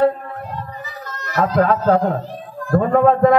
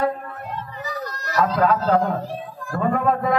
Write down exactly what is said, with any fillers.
আচ্ছা আচ্ছা ধন্যবাদ।